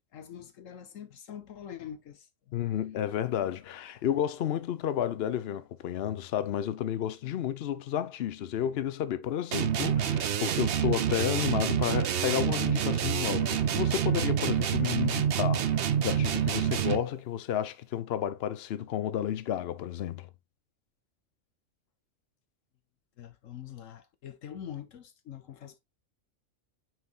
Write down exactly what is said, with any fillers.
As músicas dela sempre são polêmicas. Uhum, é verdade. Eu gosto muito do trabalho dela, eu venho acompanhando, sabe? Mas eu também gosto de muitos outros artistas. Eu queria saber, por exemplo, porque eu estou até animado para pegar algumas indicações novas. Você poderia, por exemplo, me indicar de artista que você gosta, que você acha que tem um trabalho parecido com o da Lady Gaga, por exemplo? Tá, vamos lá. Eu tenho muitos, não confesso